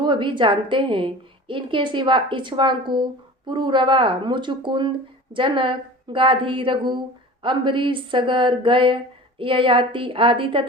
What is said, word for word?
अभी जानते हैं। इनके सिवा इक्ष्वाकु, पुरुरवा, मुचुकुंद, जनक, गाधी, रघु, अम्बरीश, सगर, गय, ययाति आदि तथा